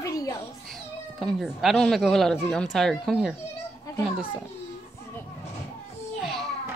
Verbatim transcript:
videos. Come here. I don't make a whole lot of videos. I'm tired. Come here. Okay. Come on this side.